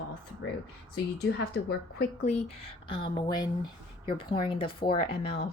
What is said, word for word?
fall through. So you do have to work quickly um, when you're pouring the four milliliters